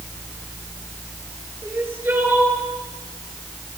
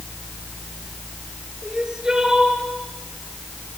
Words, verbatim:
(no speech)